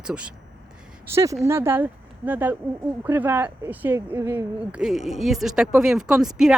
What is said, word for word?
Cóż, szef nadal, nadal ukrywa się, jest, że tak powiem, w konspiracji.